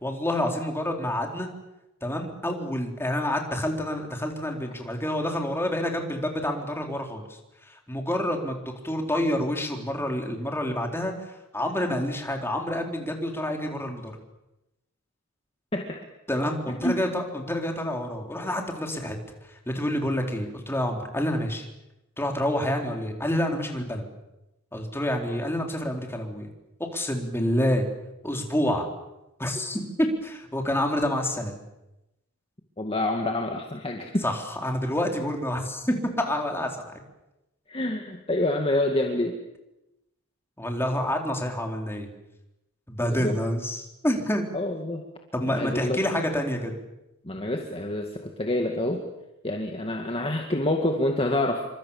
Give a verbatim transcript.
والله العظيم مجرد ما قعدنا تمام، اول يعني انا قعدت دخلت انا دخلت انا البنش، وبعد كده هو دخل ورايا، بقينا جنب الباب بتاع المدرج ورا خالص. مجرد ما الدكتور طير وشه المره المره اللي بعدها، عمرو ما قاليش حاجه، عمرو قام من جنبي وطلع يجري بره المدرج. تمام، قمت انا جاي طا- قمت انا جاي طالع وراه، ورحنا حتى في نفس الحته. لقيته بيقول لي بقول لك ايه، قلت له يا عمرو، قال لي انا ماشي. قلت له هتروح يعني ولا ايه؟ قال لي لا انا ماشي من البلد. قلت له يعني ايه؟ قال لي انا مسافر امريكا لابويا. اقسم بالله اسبوع هو كان عمرو ده مع السلامه. والله يا عمرو عمل احسن حاجه. صح، انا دلوقتي بقول انه عمل احسن حاجه. ايوه يا عم، يقعد يعمل ايه؟ والله قعدنا صحيح عملنا ايه؟ بدلنا بالظبط. بس. اه والله. طب انا ما, ما عايز اقول تحكي لي لك، حاجه تانية كده. ما انا لسه أنا لسه كنت جاي لك اهو. يعني انا انا هحكي الموقف وانت هتعرف